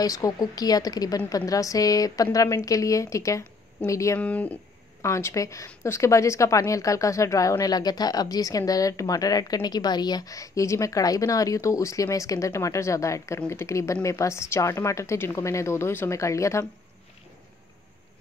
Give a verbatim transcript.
इसको कुक किया तकरीबन पंद्रह से पंद्रह मिनट के लिए, ठीक है, मीडियम आंच पे। उसके बाद इसका पानी हल्का हल्का सा ड्राई होने लग गया था। अब जी इसके अंदर टमाटर ऐड करने की बारी है। ये जी मैं कढ़ाई बना रही हूँ तो इसलिए मैं इसके अंदर टमाटर ज़्यादा ऐड करूँगी। तकरीबन मेरे पास चार टमाटर थे जिनको मैंने दो दो हिस्सों में कर लिया था।